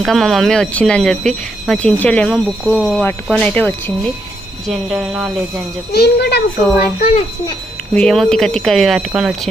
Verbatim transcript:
ఇంకా మా మమ్మీ వచ్చిందని చెప్పి మా చించెలేమో బుక్ పట్టుకొని అయితే వచ్చింది, జనరల్ నాలెడ్జ్ అని చెప్పి. సో వీడియో తిక్క తిక్క పట్టుకొని వచ్చింది.